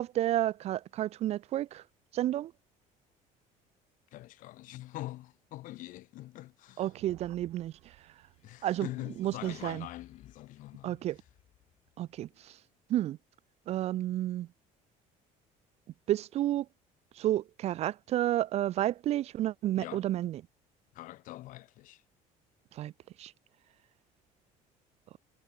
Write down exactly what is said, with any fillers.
auf der Ka- Cartoon Network Sendung? Kenn ich gar nicht. Oh je. Okay, dann eben nicht. Also muss Sag nicht ich mal sein. nein. Sag ich mal nein. Okay, okay. Hm. Ähm, bist du so Charakter äh, weiblich oder, mä- Ja, oder männlich? Charakter weiblich. Weiblich.